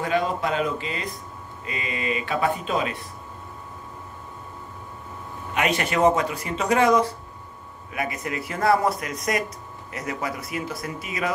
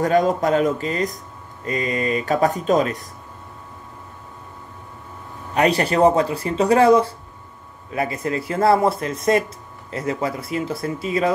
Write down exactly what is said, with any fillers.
grados para lo que es eh, capacitores. Ahí ya llegó a cuatrocientos grados. La que seleccionamos, el set, es de cuatrocientos centígrados.